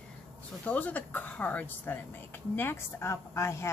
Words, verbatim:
So those are the cards that I make. Next up, I have